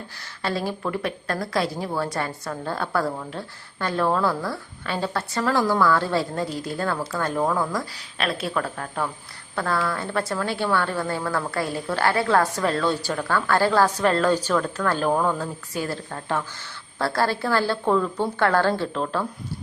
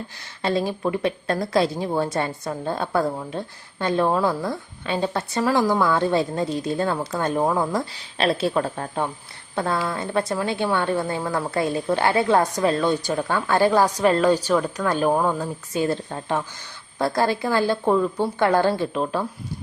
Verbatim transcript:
അല്ലെങ്കിൽ പൊടി പെട്ടെന്ന് കരിഞ്ഞു പോകാൻ ചാൻസ് ഉണ്ട്. അപ്പം അതുകൊണ്ട് നല്ലോണം ഒന്ന് അതിൻ്റെ പച്ചമണം ഒന്ന് മാറി വരുന്ന രീതിയിൽ നമുക്ക് നല്ലോണം ഒന്ന് ഇളക്കി കൊടുക്കാം കേട്ടോ. അപ്പോൾ അതാ അതിൻ്റെ പച്ചമണയൊക്കെ മാറി വന്നു കഴിയുമ്പോൾ നമുക്ക് അതിലേക്ക് ഒരു അര ഗ്ലാസ് വെള്ളം ഒഴിച്ചു കൊടുക്കാം. അര ഗ്ലാസ് വെള്ളം ഒഴിച്ചു കൊടുത്ത് നല്ലോണം ഒന്ന് മിക്സ് ചെയ്തെടുക്കാം കേട്ടോ. അപ്പോൾ കറിക്ക് നല്ല കൊഴുപ്പും കളറും കിട്ടും കേട്ടോ.